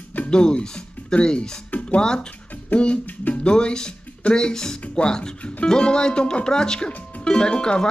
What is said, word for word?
dois, três, quatro. um, dois, três, quatro. Vamos lá então para a prática? Pega o cavaco.